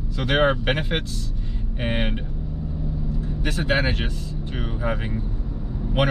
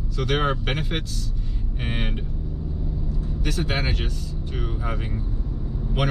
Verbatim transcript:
So there are benefits and disadvantages to having